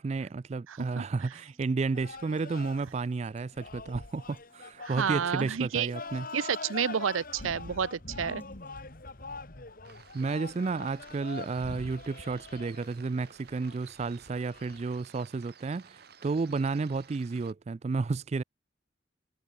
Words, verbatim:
अपने मतलब अ, Indian dish को, मेरे तो मुँह में पानी आ रहा है सच बताऊँ। बहुत ही अच्छी हाँ, डिश ये बताई आपने। ये सच में बहुत अच्छा है, बहुत अच्छा है। मैं जैसे ना आजकल अ, यूट्यूब शॉर्ट्स पे देख रहा था, जैसे मैक्सिकन जो सालसा या फिर जो सॉसेज़ होते हैं, तो वो बनाने बहुत ही ईज़ी होते हैं, तो मैं उसकी